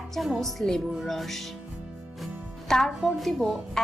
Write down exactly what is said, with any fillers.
এক চামচ লেবুর রস, তারপর দিব